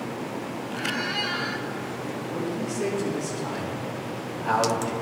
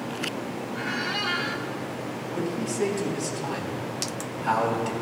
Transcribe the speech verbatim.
What did he say to Miss Klein? How